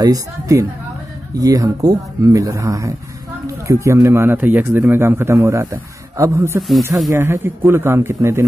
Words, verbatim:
बाईस तीन ये हमको मिल रहा है, क्योंकि हमने माना था एक्स दिन में काम खत्म हो रहा था। अब हमसे पूछा गया है कि कुल काम कितने दिन